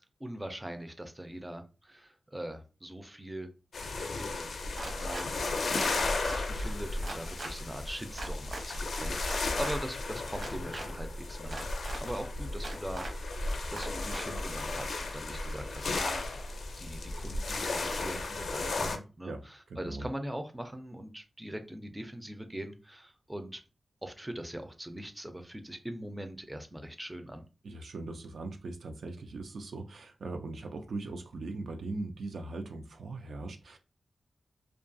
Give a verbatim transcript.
unwahrscheinlich, dass da jeder äh, so viel findet und da wirklich so eine Art Shitstorm abzusetzen. Aber das, das kommt dem ja schon halbwegs an. Aber auch gut, dass du da das irgendwie hingenommen hast und dann nicht gesagt hast, die, die Kunden, die sind ne? Ja, genau. Weil das kann man ja auch machen und direkt in die Defensive gehen und oft führt das ja auch zu nichts, aber fühlt sich im Moment erstmal recht schön an. Ja, schön, dass du es ansprichst. Tatsächlich ist es so. Und ich habe auch durchaus Kollegen, bei denen diese Haltung vorherrscht.